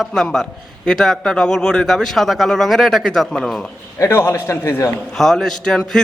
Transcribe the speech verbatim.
সাত নাম্বার, এটা একটা ডবল বডির গাভী, সাদা কালো রঙের, এটাকে জাত মানে মামা? এটাও হলস্টাইন ফ্রিজিয়ান। হলস্টাইন